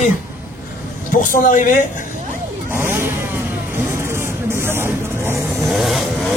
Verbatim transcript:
pour son arrivée.